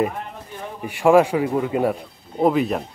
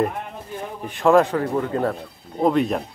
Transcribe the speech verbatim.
সরাসরি গরু কেনার অভিযান।